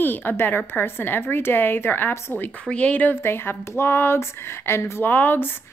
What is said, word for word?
a better person every day. They're absolutely creative. They have blogs and vlogs